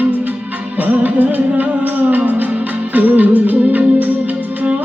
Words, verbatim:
പകരാ